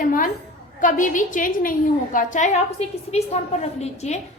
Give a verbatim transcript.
मन कभी भी चेंज नहीं होगा, चाहे आप उसे किसी भी स्थान पर रख लीजिए।